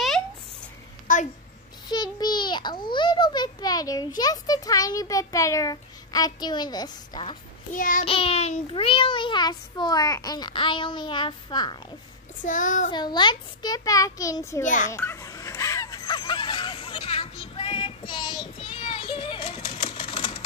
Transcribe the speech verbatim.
It's a, should be a little bit better, just a tiny bit better at doing this stuff. Yeah. And Bree only has four, and I only have five. So, so let's get back into yeah. it. Happy birthday to you.